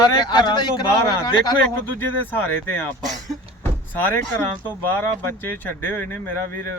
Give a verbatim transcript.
ਸਾਰੇ ਘਰਾਂ ਤੋਂ ਬਾਹਰ ਆ, ਦੇਖੋ ਇੱਕ ਦੂਜੇ ਦੇ ਸਹਾਰੇ ਤੇ ਆ ਆਪਾਂ, ਸਾਰੇ ਘਰਾਂ ਤੋਂ ਬਾਹਰ ਆ, ਬੱਚੇ ਛੱਡੇ ਹੋਏ ਨੇ ਮੇਰਾ ਵੀਰ।